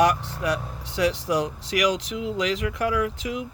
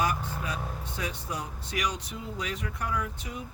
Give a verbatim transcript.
box that sits the C O two laser cutter tube.